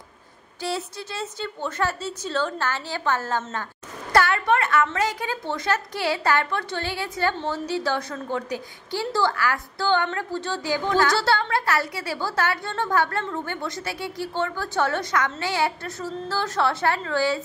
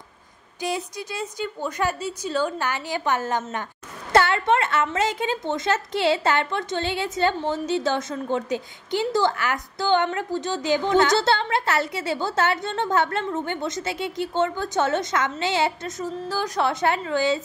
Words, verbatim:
Tasty tasty প্রসাদ দিচ্ছিল, না নিয়ে পারলাম না। তারপর আমরা এখানে প্রসাদ খেয়ে তারপর চলে গেছিলাম মন্দির দর্শন করতে। কিন্তু আজ তো আমরা পুজো দেবো না, পুজো তো আমরা কালকে দেব। তার জন্য ভাবলাম রুমে বসে থেকে কি করব, চলো সামনেই একটা সুন্দর শ্মশান রয়েছে।